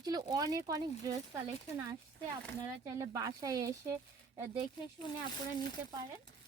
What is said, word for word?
Actually অনেক অনেক dress collection আসছে, আপনারা চাইলে বাসায় এসে দেখে শুনে আপনারা নিতে পারেন।